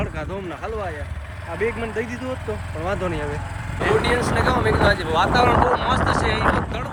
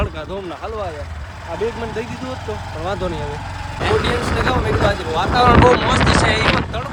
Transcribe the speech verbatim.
તડકા ધોમના હલવાયા આ બેગ મને દઈ દીધું હોત તો પણ વાંધો નહીં. હવે ઓડિયન્સને કહું મેં કીધું આજે વાતાવરણ બહુ મસ્ત છે.